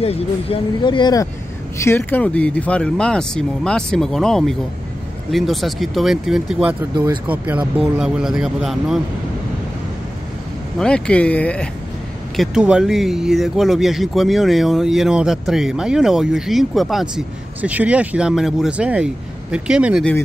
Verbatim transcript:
dodici anni di carriera, cercano di, di fare il massimo, massimo economico. L'Indo sta scritto venti ventiquattro, è dove scoppia la bolla quella di Capodanno. Eh? Non è che, che tu vai lì, quello pia cinque milioni e gliene da tre, ma io ne voglio cinque, anzi se ci riesci dammene pure sei, perché me ne devi